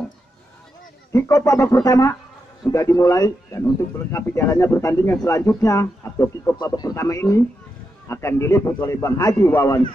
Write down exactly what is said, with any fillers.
Kick off babak pertama sudah dimulai, dan untuk melengkapi jalannya pertandingan selanjutnya atau kick off babak pertama ini akan diliput oleh Bang Haji Wawan